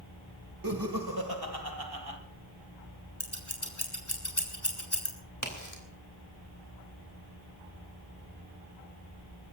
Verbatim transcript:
(no speech)